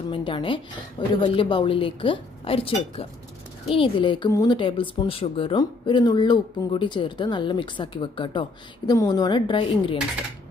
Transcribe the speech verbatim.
Measurement ആണ്. ഒരു വലിയ ബൗളിലേക്ക് അരിച്ചു വെക്കുക. ഇനി ഇതിലേക്ക് മൂന്ന് ടേബിൾ സ്പൂൺ ഷുഗറും ഒരു നുള്ളു ഉപ്പും കൂടി ചേർത്ത് നല്ല മിക്സ് ആക്കി വെക്കുക കേട്ടോ. ഇത് മൂന്നുമാണ് ഡ്രൈ ഇൻഗ്രീഡിയൻസ്.